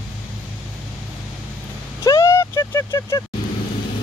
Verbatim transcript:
Choo, choo, choo, choo, choo.